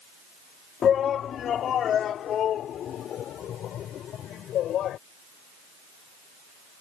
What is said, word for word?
From your heart, asshole. It's a life.